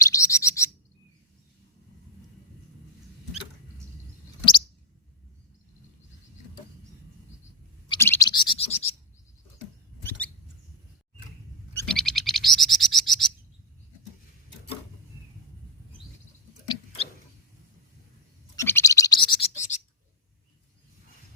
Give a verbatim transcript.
(no speech)